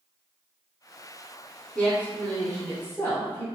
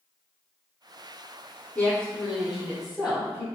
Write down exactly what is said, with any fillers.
The explanation itself, people